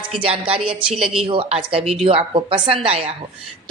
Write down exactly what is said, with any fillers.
आज की जानकारी अच्छी लगी हो, आज का वीडियो आपको पसंद आया हो